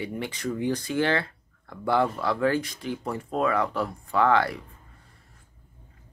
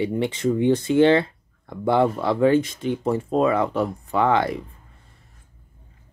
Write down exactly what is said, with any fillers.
with mixed reviews here. Above average three point four out of five.